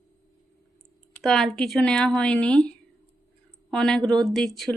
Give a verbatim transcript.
তো আর কিছু নেওয়া হয়নি, অনেক রোদ দিচ্ছিল।